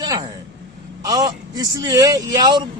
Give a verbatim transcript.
है और इसलिए ये और